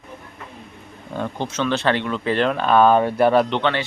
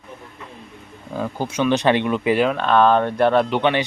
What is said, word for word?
খুব সুন্দর শাড়িগুলো পেয়ে যাবেন। আর যারা দোকানে